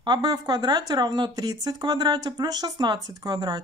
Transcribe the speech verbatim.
а b в квадрате равно тридцать в квадрате плюс шестнадцать в квадрате.